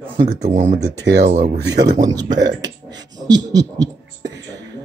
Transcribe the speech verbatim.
Look at the one with the tail over the other one's back.